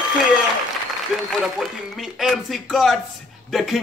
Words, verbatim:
Fear. Then for the fourteen, me M C Cards, the king.